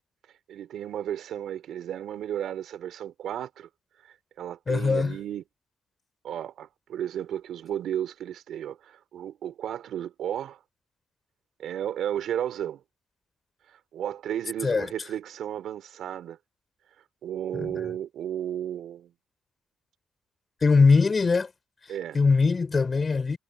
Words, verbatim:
Ele tem uma versão aí que eles deram uma melhorada, essa versão quatro, ela tem Aham. ali, ó, por exemplo, aqui os modelos que eles têm, ó. O, o quatro O é, é o geralzão. O O três ele usa uma Certo. reflexão avançada. Uhum. O, o, Tem um mini, né? é, Tem um mini também ali.